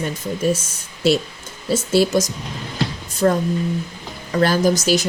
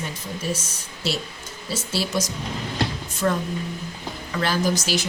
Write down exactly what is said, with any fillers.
for this tape. This tape was from a random station